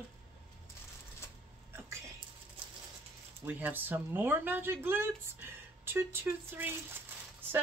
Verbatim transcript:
Okay. We have some more magic glids. Two, two, three.